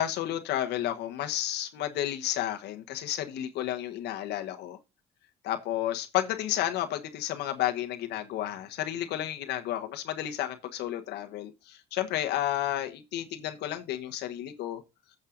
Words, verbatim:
solo travel ako, mas madali sa'kin kasi sarili ko lang yung inaalala ko. Tapos pagdating sa ano, ah, pagdating sa mga bagay na ginagawa, ha, sarili ko lang yung ginagawa ko. Mas madali sa'kin 'pag solo travel. Siyempre, ah, tinitignan ko lang din yung sarili ko.